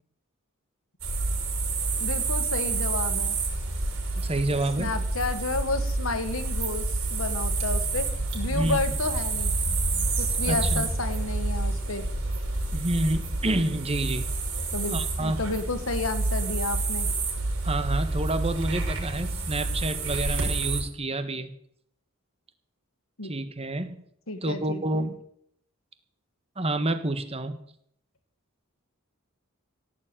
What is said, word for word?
बिल्कुल सही जवाब है। सही जवाब है। स्नैपचैट जो है वो स्माइलिंग घोष बना होता है उस पर, ब्लू बर्ड तो है नहीं, कुछ भी अच्छा। ऐसा साइन नहीं है उस पर। जी जी तो, हाँ, तो बिल्कुल सही आंसर दिया आपने। हाँ हाँ थोड़ा बहुत मुझे पता है, स्नैपचैट वगैरह मैंने यूज़ किया भी है। ठीक है ठीक तो है, हाँ मैं पूछता हूँ।